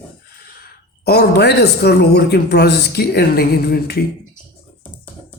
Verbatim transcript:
और माइनस कर लो work in process की एंडिंग इन्वेंट्री।